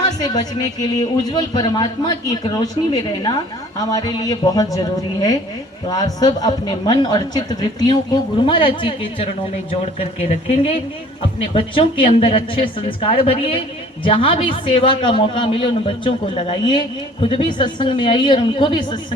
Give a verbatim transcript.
से बचने के लिए उज्जवल परमात्मा की एक रोशनी में रहना हमारे लिए बहुत जरूरी है। तो आप सब अपने मन और चित्त वृत्तियों को गुरु महाराज जी के चरणों में जोड़ करके रखेंगे। अपने बच्चों के अंदर अच्छे संस्कार भरिए, जहाँ भी सेवा का मौका मिले उन बच्चों को लगाइए, खुद भी सत्संग में आइए और उनको भी सत्संग